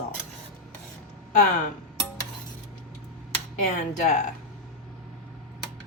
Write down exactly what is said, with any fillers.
Um, and uh,